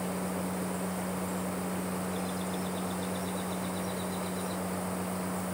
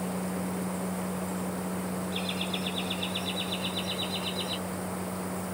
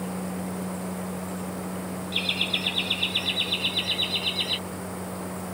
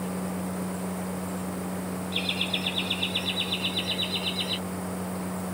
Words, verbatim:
(no speech)